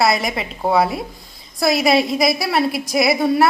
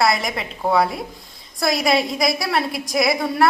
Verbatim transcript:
కాయలే పెట్టుకోవాలి. సో ఇదై ఇదైతే మనకి చేదున్న